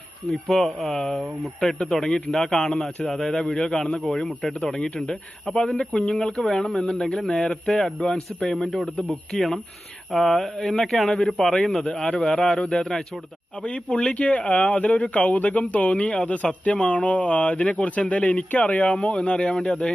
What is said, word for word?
ഇപ്പോൾ മുട്ടയിട്ട് തുടങ്ങിയിട്ടുണ്ട്. ആ കാണുന്ന അതായത് ആ വീഡിയോയിൽ കാണുന്ന കോഴി മുട്ടയിട്ട് തുടങ്ങിയിട്ടുണ്ട്. അപ്പോൾ അതിൻ്റെ കുഞ്ഞുങ്ങൾക്ക് വേണം എന്നുണ്ടെങ്കിൽ നേരത്തെ അഡ്വാൻസ് പേയ്മെൻറ്റ് കൊടുത്ത് ബുക്ക് ചെയ്യണം എന്നൊക്കെയാണ് ഇവർ പറയുന്നത്. ആര് വേറെ ആരോ ഇദ്ദേഹത്തിന് അയച്ചു കൊടുത്ത. അപ്പോൾ ഈ പുള്ളിക്ക് അതിലൊരു കൗതുകം തോന്നി. അത് സത്യമാണോ, ഇതിനെക്കുറിച്ച് എന്തെങ്കിലും എനിക്കറിയാമോ എന്നറിയാൻ വേണ്ടി അദ്ദേഹം